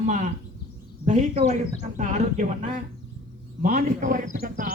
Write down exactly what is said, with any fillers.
ನಮ್ಮ ದೈಹಿಕವಾಗಿರ್ತಕ್ಕಂಥ ಆರೋಗ್ಯವನ್ನ, ಮಾನಸಿಕವಾಗಿರ್ತಕ್ಕಂಥ